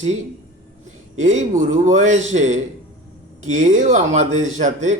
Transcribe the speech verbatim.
এই বুড়ো বয়সে কেউ আমাদের সাথে